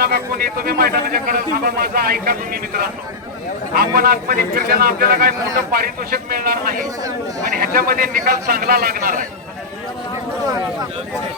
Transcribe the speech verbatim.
कोणी तुम्ही मैदानाच्या कडे थांबा, माझा ऐका तुम्ही मित्रांनो. आपण आतमध्ये फिरताना आपल्याला काही मोठं पारितोषिक मिळणार नाही, पण ह्याच्यामध्ये निकाल चांगला लागणार आहे.